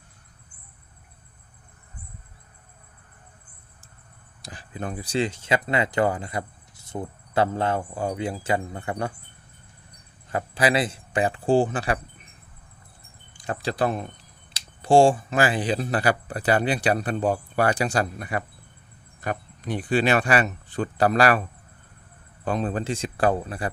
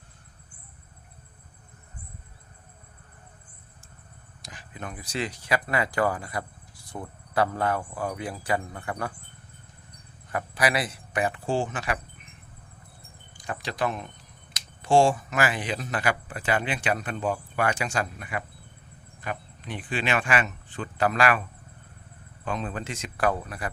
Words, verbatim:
พี่น้องทุกท่านแคปหน้าจอนะครับสูตรตำลาวเวียงจันทร์นะครับเนาะครับภายในแปดคู่นะครับครับจะต้องโพมาให้เห็นนะครับอาจารย์เวียงจันทร์เพิ่นบอกว่าจังสันนะครับครับนี่คือแนวทางสูตรตำลาวของมือวันที่สิบเก้านะครับ